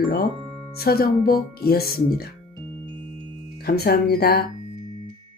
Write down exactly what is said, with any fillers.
서정복이었습니다. 감사합니다.